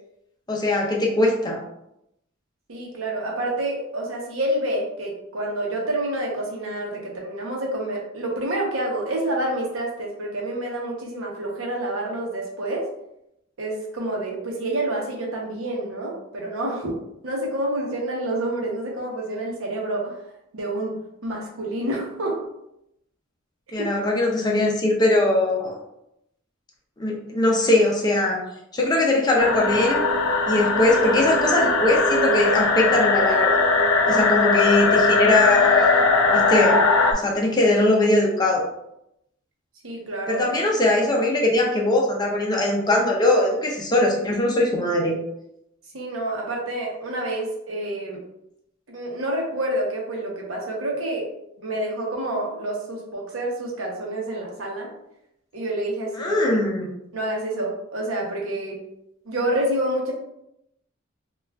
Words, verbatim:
O sea, ¿qué te cuesta? Sí, claro. Aparte, o sea, si él ve que cuando yo termino de cocinar, de que terminamos de comer, lo primero que hago es lavar mis trastes, porque a mí me da muchísima flojera lavarlos después. Es como de, pues si ella lo hace, yo también, ¿no? Pero no, no sé cómo funcionan los hombres, no sé cómo funciona el cerebro de un masculino. Mira, la verdad que no te sabría decir, pero mm, no sé, o sea, yo creo que tenés que hablar con él y después, porque esas cosas después siento que afectan a la larga. O sea, como que te genera, viste, o sea, tenés que tenerlo medio educado. Sí, Pero claro. también, o sea, es horrible que tengas que vos andar poniendo, educándolo, edúquese solo, señor, yo no soy su madre. Sí, no, aparte, una vez, eh, n- no recuerdo qué fue lo que pasó, creo que me dejó como los, sus boxers, sus calzones en la sala, y yo le dije así de, Mm, no hagas eso, o sea, porque yo recibo muchas